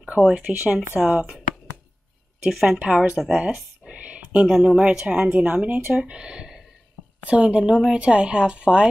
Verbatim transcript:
coefficients of different powers of s in the numerator and denominator. So in the numerator I have five